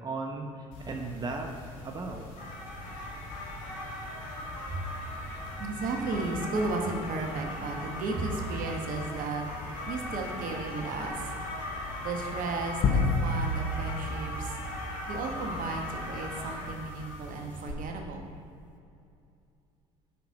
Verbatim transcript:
on and laugh about. Exactly. School wasn't perfect, but it gave you experiences that we still carry with us. The stress, the fun, the friendships, they all combine to create something meaningful and unforgettable.